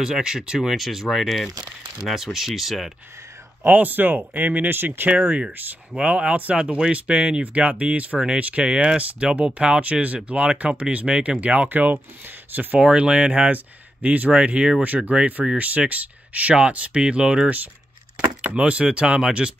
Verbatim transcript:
those extra two inches right in, and that's what she said. Also, ammunition carriers. Well, outside the waistband, you've got these for an H K S, double pouches. A lot of companies make them. Galco, Safariland has these right here, which are great for your six shot speed loaders. Most of the time, I just